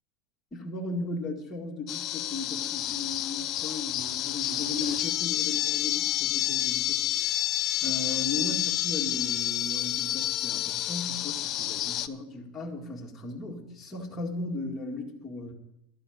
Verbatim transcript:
Il faut voir au niveau de la différence de vie, peut-être que les personnes qui ont faim, heu, pardon, j'ai pas vraiment la question au niveau de la différence de vie, si ça avait été à égalité. Heu, mais moi surtout, ouais, le le résultat qui est important pour toi, c'était la victoire du Havre face à Strasbourg, qui sort Strasbourg de la lutte pour, heu